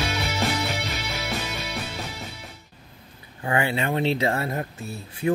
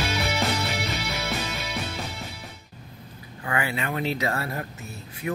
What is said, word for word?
Alright, now we need to unhook the fuel